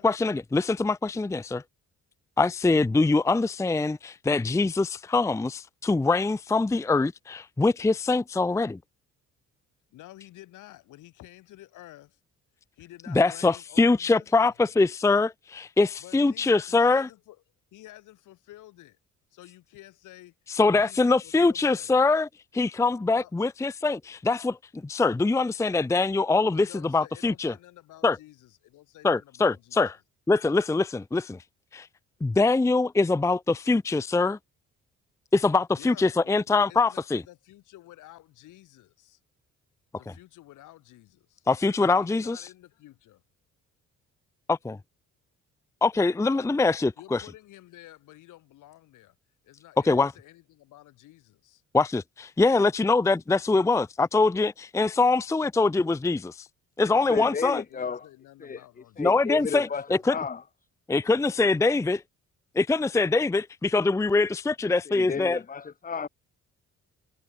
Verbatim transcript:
Question again. Listen to my question again, sir. I said, do you understand that Jesus comes to reign from the earth with his saints already? No, he did not. When he came to the earth, he did not That's a reign over future the earth. prophecy, sir. It's But he future, he sir. hasn't he hasn't fulfilled it. So you can't say So that he that's in has the future, fulfilled it. sir. He comes back No, with his saints. That's what, sir, do you understand that, Daniel? All of it this is don't say about the it don't say future. nothing about Sir, Jesus. It don't say sir, nothing sir, about sir. Jesus. Listen, listen, listen, listen. Daniel is about the future, sir. It's about the Yeah, future. It's an end but time it's the, prophecy. the future without Jesus. The Okay. future without Jesus. A future without He's not Jesus? in the future. Okay. Okay. Let me let me ask you a You're question. putting him there, but he don't belong there. It's not. It Okay, don't watch say anything about a Jesus. watch this. Yeah, let you know that that's who it was. I told you in Psalms two, it told you it was Jesus. There's It only said one son. David It don't though. say It nothing said about it no said No, it Jesus. didn't David a say bunch of it couldn't times. it couldn't have said David. It couldn't have said David because we read the scripture that It said says David a that bunch of times.